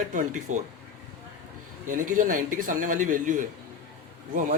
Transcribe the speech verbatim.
twenty four, यानी कि जो नाइन्टी के सामने वाली वैल्यू है वो हमारी